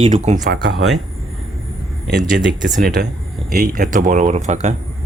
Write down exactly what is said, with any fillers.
এইরকম ফাঁকা হয়, যে দেখতেছেন এটা এই এত বড় বড় ফাঁকা।